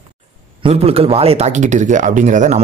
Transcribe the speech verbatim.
நுற்புழுக்கள் வாழையை தாக்கிக்கிட்டு இருக்குது அப்படிங்கிறத நம்ம